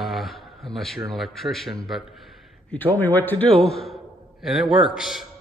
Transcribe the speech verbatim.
uh, unless you're an electrician, but he told me what to do, and it works.